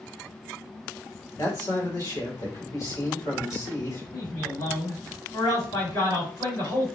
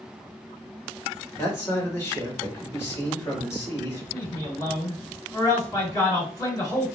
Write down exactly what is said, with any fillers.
That side of the ship that could be seen from the sea. Leave me alone, or else, by God, I'll flame the whole